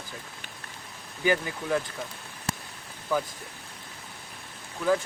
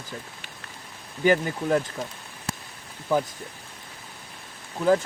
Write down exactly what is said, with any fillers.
Biedny kuleczka. Patrzcie. Kuleczka.